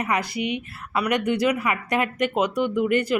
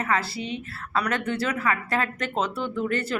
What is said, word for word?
হাসি। আমরা দুজন হাঁটতে হাঁটতে কত দূরে চলে